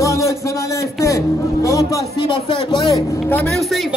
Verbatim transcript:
Boa noite, Zona Leste. Vamos pra cima, certo? Aí, tá meio sem